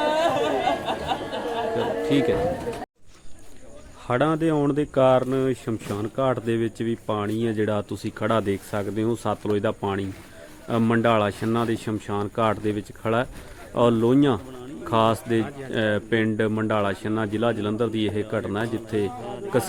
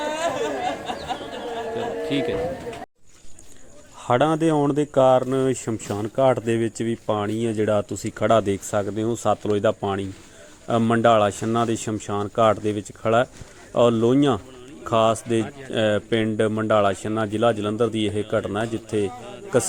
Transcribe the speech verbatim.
ਚਲੋ ਠੀਕ ਹੈ। ਹੜ੍ਹਾਂ ਦੇ ਆਉਣ ਦੇ ਕਾਰਨ ਸ਼ਮਸ਼ਾਨ ਘਾਟ ਦੇ ਵਿੱਚ ਵੀ ਪਾਣੀ ਹੈ ਜਿਹੜਾ ਤੁਸੀਂ ਖੜਾ ਦੇਖ ਸਕਦੇ ਹੋ। ਸਤਲੁਜ ਦਾ ਪਾਣੀ ਮੰਡਾਲਾ ਛੰਨਾ ਦੇ ਸ਼ਮਸ਼ਾਨ ਘਾਟ ਦੇ ਵਿੱਚ ਖੜਾ ਔਰ ਲੋਹੀਆਂ ਖਾਸ ਦੇ ਪਿੰਡ ਮੰਡਾਲਾ ਛੰਨਾ ਜ਼ਿਲ੍ਹਾ ਜਲੰਧਰ ਦੀ ਇਹ ਘਟਨਾ ਜਿੱਥੇ